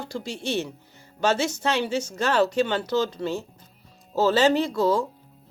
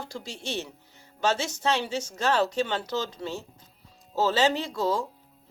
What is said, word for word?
to be in. But this time, this girl came and told me, oh, let me go